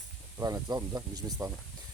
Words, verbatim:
Lanet olsun da biz mi İslam'ı?